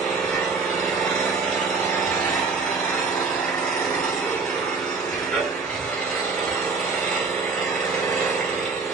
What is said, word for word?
(no speech)